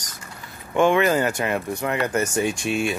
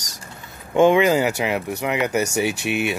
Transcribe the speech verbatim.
Well, really not turning up boost. When I got the S H E